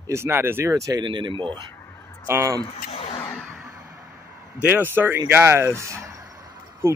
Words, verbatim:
it's not as irritating anymore. Um, there are certain guys